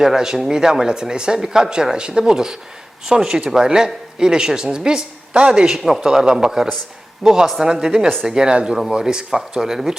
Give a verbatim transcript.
cerrahinin mide ameliyatı neyse bir kalp cerrahisi de budur. Sonuç itibariyle iyileşirsiniz. Biz daha değişik noktalardan bakarız. Bu hastanın dedim ya size genel durumu, risk faktörleri, bütün